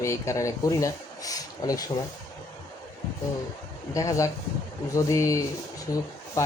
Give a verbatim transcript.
এই কারণে করি না অনেক সময়। তো দেখা যাক, যদি সুযোগ